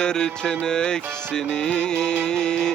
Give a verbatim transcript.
çeneksini